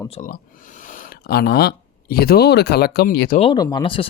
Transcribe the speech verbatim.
சொல்லலாம். ஆனால் ஏதோ ஒரு கலக்கம், ஏதோ ஒரு மனசு